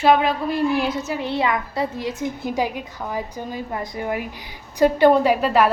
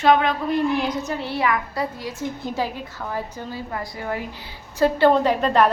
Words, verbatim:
সব রকমই নিয়ে এসেছে। আর এই আগটা দিয়েছে মিতাইকে খাওয়ার জন্য। এই পাশের বাড়ি ছোট্ট মধ্যে একটা দাদা